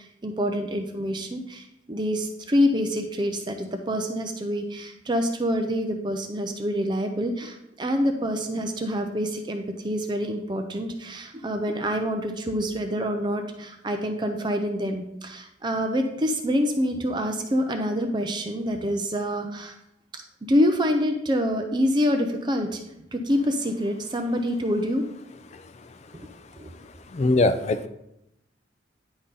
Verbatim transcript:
important information. These three basic traits, that is, the person has to be trustworthy, the person has to be reliable, and the person has to have basic empathy, is very important uh, when I want to choose whether or not I can confide in them. Uh, with this brings me to ask you another question, that is, uh, do you find it uh, easy or difficult to keep a secret somebody told you? Mm, Yeah, I